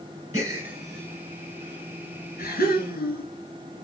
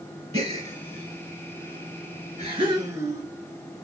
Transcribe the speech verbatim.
(no speech)